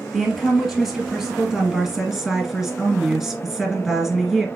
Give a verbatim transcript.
The income which Mister Percival Dunbar set aside for his own use was seven thousand a year.